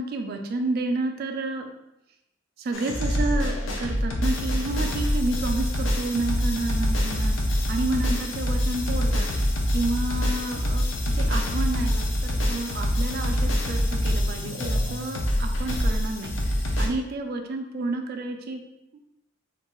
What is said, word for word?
की वचन देणं तर अ, सगळेच असं करतात ना, की "हां, हां, ठीक आहे, मी प्रॉमिस करतो, नाही करणार, नाही करणार" आणि मग नंतर ते वचन तोडतात किंवा अ, ते आठवण नाही राहत. तर अ, आपल्याला असेच प्रयत्न केले पाहिजे, की असं आपण करणार नाही आणि ते वचन पूर्ण करायची